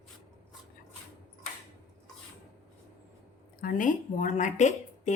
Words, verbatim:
અને મોણ માટે